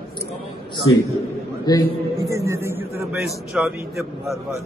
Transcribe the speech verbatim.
Sì. Okay? Ite në të gjithë të rëbes qavi të më harvar.